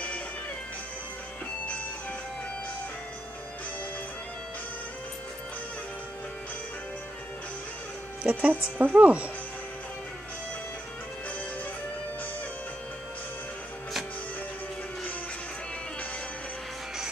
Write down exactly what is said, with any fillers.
Get that squirrel.